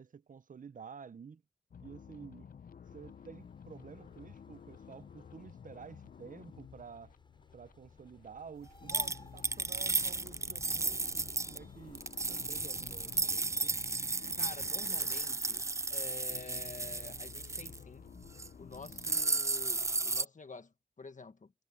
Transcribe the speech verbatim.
se consolidar ali. E assim, você tem problema com isso? O pessoal costuma esperar esse tempo para para consolidar, ou tipo, não, se tá funcionando, vamos ver assim, é que cara, normalmente é, a gente tem sim o nosso, o nosso negócio, por exemplo,